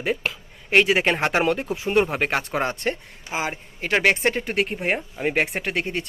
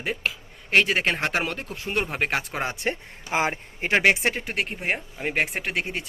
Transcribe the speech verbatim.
এই যে দেখেন হাতার মধ্যে খুব সুন্দরভাবে কাজ করা আছে। আর এটার ব্যাক সাইড একটু দেখি ভাইয়া, আমি ব্যাক সাইডটা দেখিয়ে দিচ্ছি।